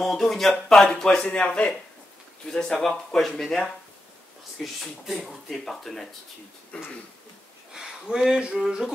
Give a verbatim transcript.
Mon dos, il n'y a pas de quoi s'énerver. Tu voudrais savoir pourquoi je m'énerve? Parce que je suis dégoûté par ton attitude. Oui, je, je